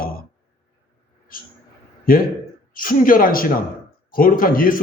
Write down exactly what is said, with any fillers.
예? 순결한 신앙, 거룩한 예수